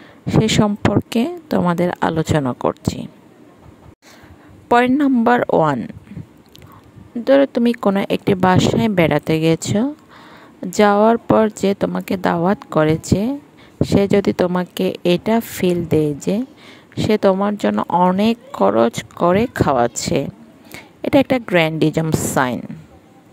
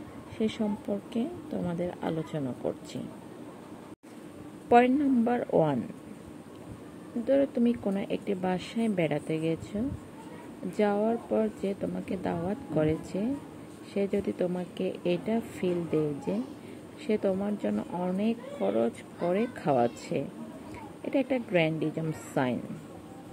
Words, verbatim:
সে সম্পর্কে তোমাদের আলোচনা করছি। পয়েন্ট নাম্বার ওয়ান, ধরো তুমি কোনো একটি বাসায় বেড়াতে গেছো, যাওয়ার পর যে তোমাকে দাওয়াত করেছে সে যদি তোমাকে এটা ফিল দেয় যে সে তোমার জন্য অনেক খরচ করে খাওয়াচ্ছে, এটা একটা গ্র্যান্ডিজম সাইন।